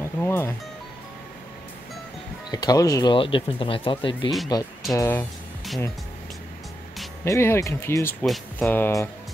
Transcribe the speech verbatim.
Not gonna lie. The colors are a lot different than I thought they'd be, but uh, hmm. maybe I had it confused with uh,